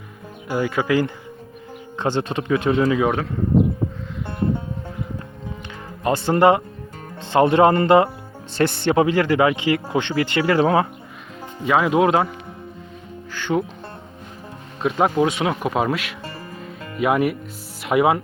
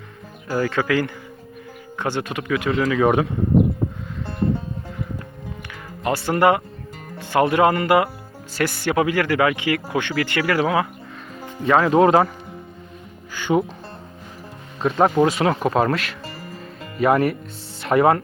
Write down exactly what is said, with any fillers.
e, köpeğin kazı tutup götürdüğünü gördüm. Aslında saldırı anında ses yapabilirdi. Belki koşup yetişebilirdim ama yani doğrudan şu gırtlak borusunu koparmış. Yani hayvan